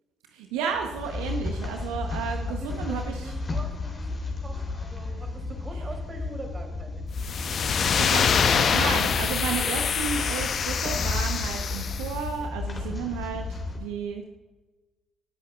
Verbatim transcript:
Ja, so ähnlich. Also äh, gesungen habe ich. Also hattest du Grundausbildung oder gar keine? Also meine ersten Schritte waren halt im Chor, also singen halt, wie